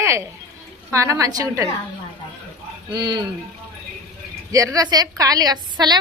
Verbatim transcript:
పానం మంచిగా ఉంటుంది. జర్రసేపు ఖాళీ అస్సలే